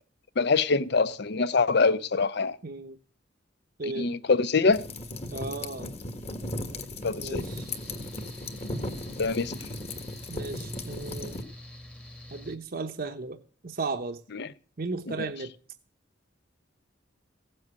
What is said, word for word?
ملهاش هنت اصلا ان هي صعبه قوي بصراحه يعني. مم. ايه. القادسيه. اه القادسيه. ماشي. تمام اسم. ماشي آه، هديك سؤال سهل بقى، صعب قصدي. مين مخترع ماشي. النت؟